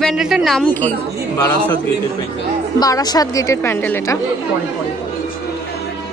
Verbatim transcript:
প্যান্ডেলটার নাম কি? বারাসাত গেটের প্যান্ডেল। বারাসাত গেটের প্যান্ডেল এটা।